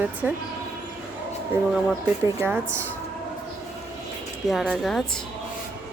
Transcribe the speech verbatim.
হয়েছে এবং আমার পেঁপে গাছ, পেয়ারা গাছ